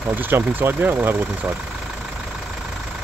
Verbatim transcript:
I'll just jump inside now and we'll have a look inside.